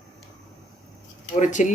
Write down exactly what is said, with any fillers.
ஒரு சில்லி